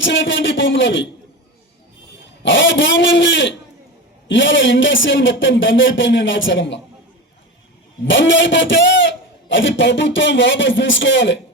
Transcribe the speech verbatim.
ఇచ్చినటువంటి భూములు అవి. ఆ భూముల్ని ఇవాళ ఇండస్ట్రియల్ మొత్తం బంద్ అయిపోయింది. నాచరంలో బంద్ అయిపోతే అది ప్రభుత్వం వాపసు తీసుకోవాలి.